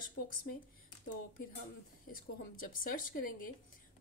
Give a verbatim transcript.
search box में, तो फिर हम इसको हम जब सर्च करेंगे